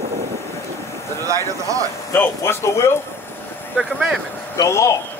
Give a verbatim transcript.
The light of the heart. No, what's the will? The commandments. The law.